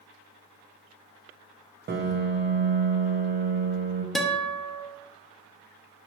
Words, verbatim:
(no speech)